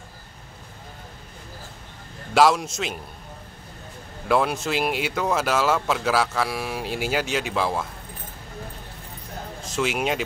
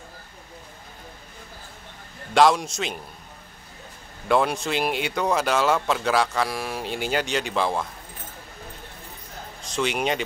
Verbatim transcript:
downswing. Downswing itu adalah pergerakan ininya dia di bawah. Swingnya di